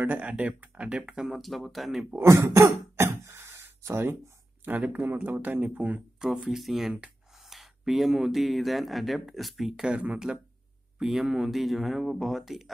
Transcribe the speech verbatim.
Adapt. Adapt का मतलब होता है निपुण सॉरी एडेप्ट का मतलब होता है निपुण, proficient. PM Modi is an adapt speaker, मतलब पीएम मोदी जो है वो बहुत ही